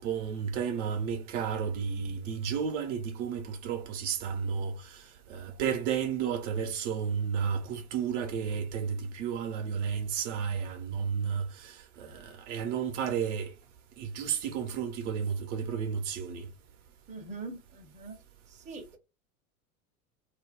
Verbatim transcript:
un tema a me caro di, di giovani e di come purtroppo si stanno eh, perdendo attraverso una cultura che tende di più alla violenza e a non, eh, e a non fare i giusti confronti con le, emo- con le proprie emozioni. Mhm, mhm. Sì,